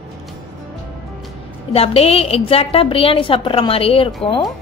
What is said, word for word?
இது அப்படியே எக்ஸாக்ட்டா பிரியாணி சாப்பிடுற மாதிரியே இருக்கும்.